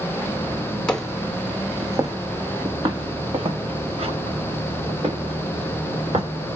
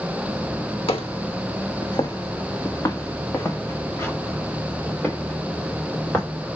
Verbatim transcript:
(no speech)